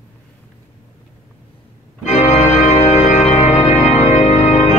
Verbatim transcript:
(no speech)